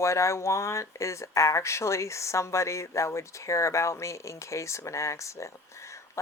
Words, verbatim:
What I want is actually somebody that would care about me in case of an accident.